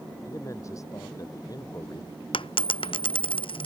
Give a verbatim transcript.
Evidences start at inquiry.